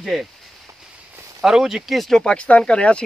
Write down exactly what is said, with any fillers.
जे अरूज इक्कीस जो पाकिस्तान का नया